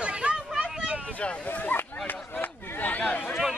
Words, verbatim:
Good job.